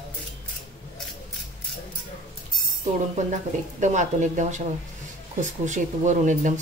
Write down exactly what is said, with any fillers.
तोडून पण दाखवते. एकदम आतून एकदम अशा खुसखुशीत, वरून एकदम